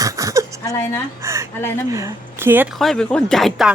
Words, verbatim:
อะไรนะอะไรนะหมิวเคสค่อยเป็นคนจ่ายตังค์